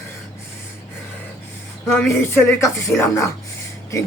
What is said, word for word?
আমি এই ছেলের কাছে ছিলাম না।